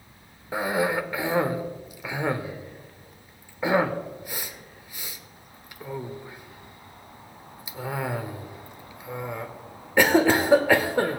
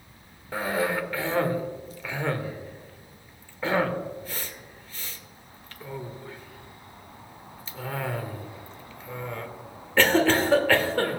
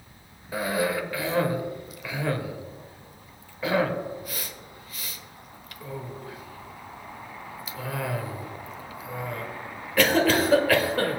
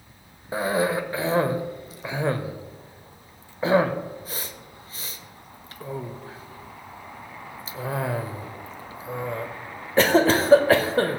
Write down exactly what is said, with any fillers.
oh. um, uh,